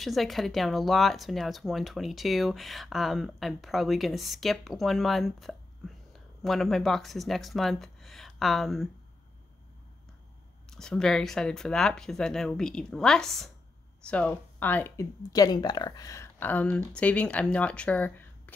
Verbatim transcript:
I cut it down a lot, so now it's one twenty-two. Um, I'm probably going to skip one month, one of my boxes next month. Um, so I'm very excited for that because then it will be even less. So I, it, getting better. Um, saving, I'm not sure